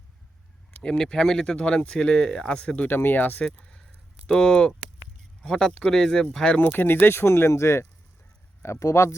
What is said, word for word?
এমনি ফ্যামিলিতে ধরেন ছেলে আছে, দুইটা মেয়ে আছে। তো হঠাৎ করে এই যে ভাইয়ের মুখে নিজেই শুনলেন যে প্রবাদ